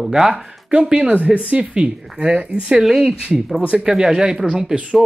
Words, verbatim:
lugar. Campinas, Recife, é excelente para você que quer viajar aí para João Pessoa.